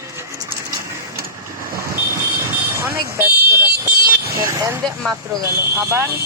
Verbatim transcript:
অনেক ব্যস্ত রাস্তা, মাত্র গেল আবার